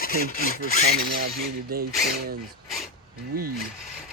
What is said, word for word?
Thank you for coming out here today, fans. We